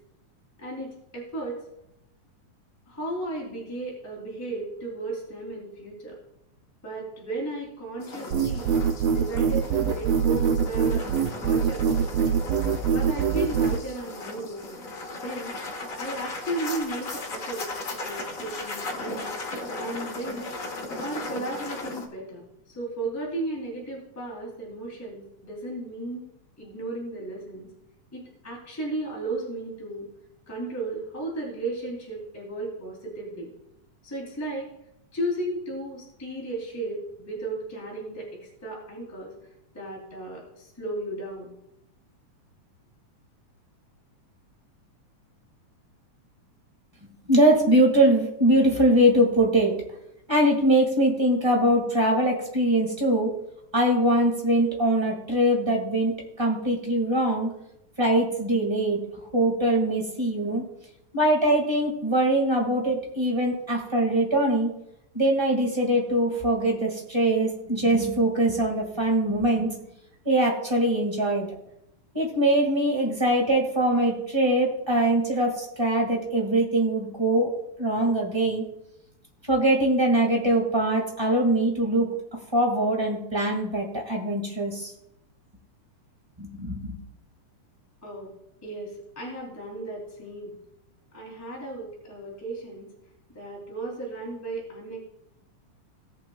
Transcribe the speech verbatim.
and its efforts how I behave, uh, behave towards them in future. But when I consciously decided to let go whenever I am anxious, but I feel lighter and more grounded, then I actively make efforts uh, to understand and then are collaborating better. So forgetting a negative past emotions doesn't mean ignoring the lessons. It actually allows me to control how the relationship evolve positively. So it's like choosing to steer a ship without carrying the extra anchors that uh, slow you down. That's beautiful, beautiful way to put it. And it makes me think about travel experience too. I once went on a trip that went completely wrong. Flights delayed, hotel messy, you know. But I think worrying about it even after returning, then I decided to forget the stress, just focus on the fun moments I actually enjoyed. It made me excited for my trip uh, instead of scared that everything would go wrong again. Forgetting the negative parts allowed me to look forward and plan better adventures. Oh, yes, I have done that same. I had a, vac- a vacations that was run by